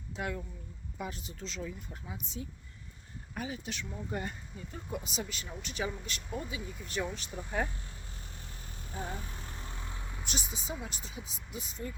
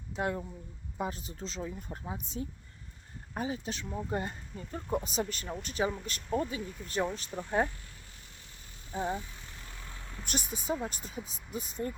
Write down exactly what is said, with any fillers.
dają mi bardzo dużo informacji, ale też mogę nie tylko o sobie się nauczyć, ale mogę się od nich wziąć trochę, e, przystosować trochę do, do swojego